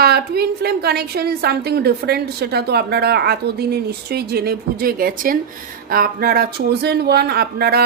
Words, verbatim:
Twin flame connection is something different, সেটা তো আপনারা এতদিনে নিশ্চয়ই জেনে বুঝে গেছেন। আপনারা চোজেন ওয়ান, আপনারা